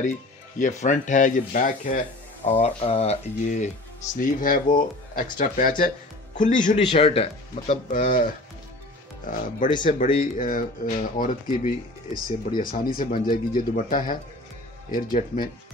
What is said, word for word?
ये फ्रंट है, ये बैक है और आ, ये स्लीव है, वो एक्स्ट्रा पैच है। खुली शुली शर्ट है, मतलब आ, आ, बड़ी से बड़ी औरत की भी इससे बड़ी आसानी से बन जाएगी। ये दुपट्टा है एयर जेट में।